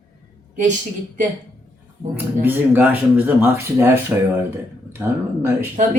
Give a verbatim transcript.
Geçti gitti. Bugünden. Bizim karşımızda Maksud Ersoy vardı. Tanır mısın? İşte tabii.